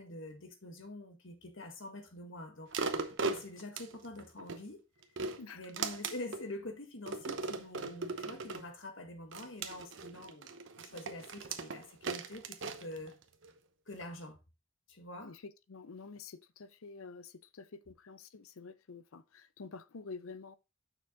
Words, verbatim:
de d'explosion qui qui était à cent mètres de moi, donc heu, c'est déjà très content d'être en vie, mais bon, c'est c'est le côté financier qui nous tu vois, qui nous rattrape à des moments et là, on se dit: «Non, on choisit la sé la sécurité plutôt que que l'argent», tu vois? Effectivement, non, mais c'est tout à fait, heu, c'est tout à fait compréhensible. C'est vrai que, enfin, ton parcours est vraiment